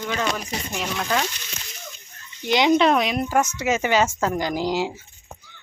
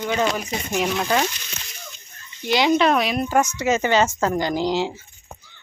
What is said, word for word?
కూడా ఒలిసేసినాయి అనమాట. ఏంటో ఇంట్రెస్ట్గా అయితే వేస్తాను కానీ